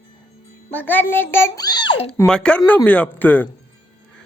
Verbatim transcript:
Makarna geldi. Makarna mı yaptın?